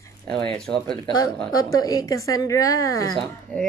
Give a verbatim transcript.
Oh, yeah. So, apa ito? Oto E. Cassandra.